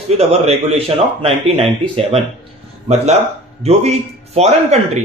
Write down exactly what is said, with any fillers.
with our regulation of nineteen ninety-seven. मतलब जो भी फॉरेन कंट्री